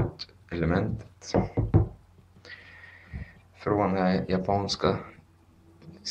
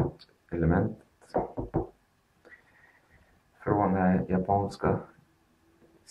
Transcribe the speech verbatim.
elementet från det här japanska